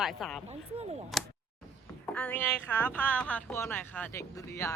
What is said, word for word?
บ่ายสามเอาเสื้อเลยเหรออะไรไงคะพาพาทัวร์หน่อยค่ะเด็กดุริยางค์